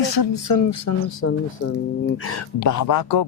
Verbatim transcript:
सुन सुन सुन सुन सुन बाबा को